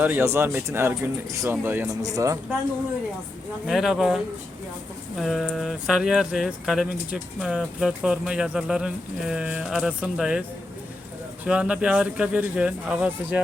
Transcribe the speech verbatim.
Yazar Metin Ergün şu anda yanımızda. Ben de onu öyle yazdım. Yani merhaba. Ee, Sarıyer'deyiz. Kalemin Gücü e, platformu yazarların e, arasındayız. Şu anda bir harika bir gün. Hava sıcak.